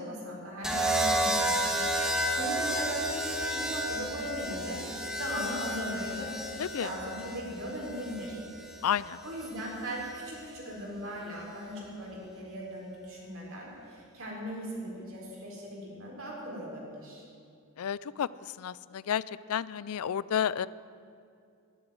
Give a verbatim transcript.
Tabii. Aynen. O yüzden belki küçük küçük adımlarla daha çok böyle ileriye dönük düşünmeden kendini iyi hissedebileceğin süreçlere girmen daha kolay olabilir. Eee, çok haklısın aslında gerçekten, hani, orada,